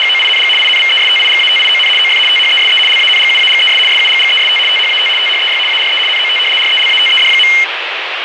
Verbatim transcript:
(no speech)